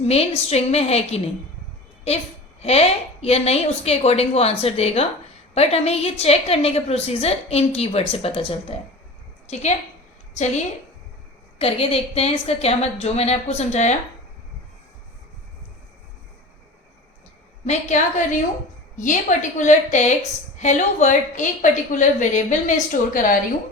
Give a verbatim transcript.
Main string में है कि नहीं। इफ है या नहीं उसके अकॉर्डिंग वो आंसर देगा, बट हमें ये चेक करने का प्रोसीजर इन कीवर्ड से पता चलता है। ठीक है, चलिए करके देखते हैं इसका क्या मत जो मैंने आपको समझाया। मैं क्या कर रही हूँ, ये पर्टिकुलर टेक्स्ट हेलो वर्ड एक पर्टिकुलर वेरिएबल में स्टोर करा रही हूँ